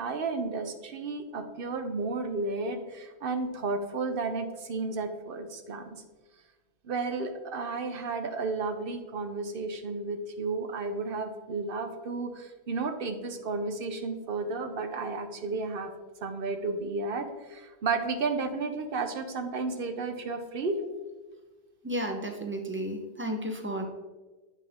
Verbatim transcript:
Entire industry appeared more laid and thoughtful than it seems at first glance. Well, I had a lovely conversation with you. I would have loved to, you know, take this conversation further, but I actually have somewhere to be at. But we can definitely catch up sometimes later if you're free. Yeah, definitely. Thank you for